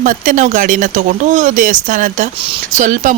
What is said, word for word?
ಮತ್ತೆ ನಾವು ಗಾಡಿನ ತೊಗೊಂಡು ದೇವಸ್ಥಾನದ ಸ್ವಲ್ಪ